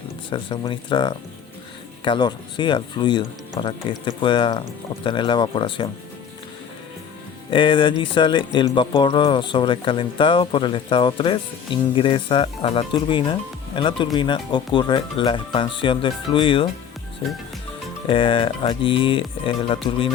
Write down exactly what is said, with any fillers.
se suministra calor, ¿sí?, al fluido para que éste pueda obtener la evaporación. Eh, de allí sale el vapor sobrecalentado por el estado tres, ingresa a la turbina. En la turbina ocurre la expansión de fluido, ¿sí? eh, allí eh, la turbina